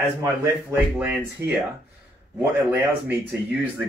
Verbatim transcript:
as my left leg lands here, what allows me to use the